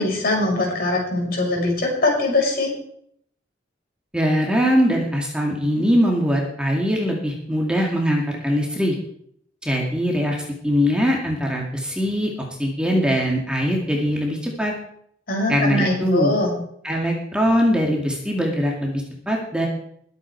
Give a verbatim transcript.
bisa membuat karet muncul lebih cepat di besi? Garam dan asam ini membuat air lebih mudah mengantarkan listrik. Jadi reaksi kimia antara besi, oksigen, dan air jadi lebih cepat. Ah, Karena karena itu. itu, elektron dari besi bergerak lebih cepat dan